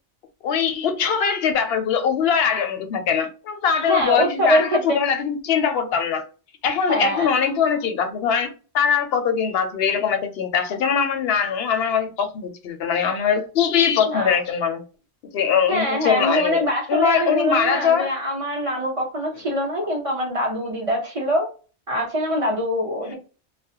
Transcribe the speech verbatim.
ওই উৎসবের যে ব্যাপারগুলো ওগুলো আর আগের মতো থাকে না। কারণ তাদের হ্যাঁ বয়স ছিল, উৎসবের আমি তো ক্ষেত্রে ছোটবেলা থেকে চিন্তা করতাম না। এখন হ্যাঁ এখন হ্যাঁ অনেক ধরনের চিন্তা আছে, ধরেন তারা আর কতদিন বাঁচবে এরকম একটা চিন্তা আসে। যেমন আমার নানু আমার অনেক পছন্দ ছিল, মানে আমার খুবই পছন্দের একজন আচ্ছা। মানুষ। যে আহ, উনি হ্যাঁ হচ্ছে হ্যাঁ মা- মানে আসলে উনার আমি উনি বললাম মারা না যে যাওয়ার আমার নানু কখনো ছিল না, কিন্তু আমার দাদু দিদা ছিল, আছেন আমার দাদু